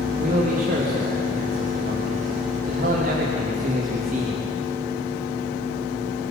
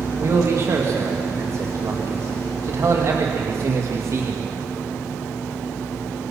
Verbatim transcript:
We will be sure, sir, answered Telemachus, to tell him everything as soon as we see him.